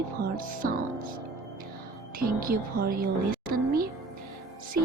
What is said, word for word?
for sounds. Thank you for your listening me. See